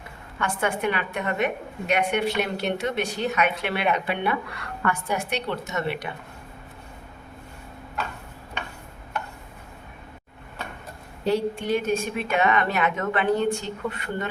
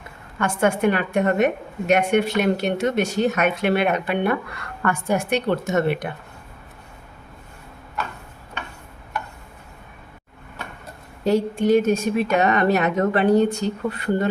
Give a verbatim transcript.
আস্তে আস্তে নাড়তে হবে। গ্যাসের ফ্লেম কিন্তু বেশি হাই ফ্লেমে রাখবেন না, আস্তে আস্তেই করতে হবে এটা। এই তিলের রেসিপিটা আমি আগেও বানিয়েছি, খুব সুন্দর